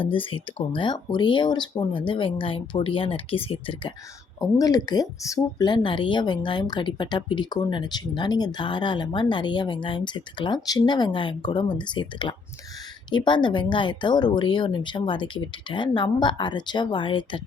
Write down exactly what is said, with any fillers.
வந்து சேர்த்துக்கோங்க. ஒரே ஒரு ஸ்பூன் வந்து வெங்காயம் பொடியாக நறுக்கி சேர்த்துருக்கேன். உங்களுக்கு சூப்பில் நிறைய வெங்காயம் கடிப்பட்டால் பிடிக்கும்னு நினச்சிங்கன்னா நீங்கள் தாராளமாக நிறைய வெங்காயம் சேர்த்துக்கலாம். சின்ன வெங்காயம் கூட வந்து சேர்த்துக்கலாம். இப்போ அந்த வெங்காயத்தை ஒரு ஒரே ஒரு நிமிஷம் வதக்கி விட்டுட்டேன். நம்ம அரைச்ச வாழைத்தட்டை